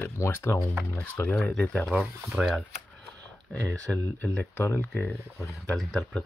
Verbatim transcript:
muestra una historia de, de terror real. Es el, el lector el que orienta el interpreta.